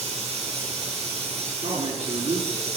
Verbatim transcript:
Non, mais c'est le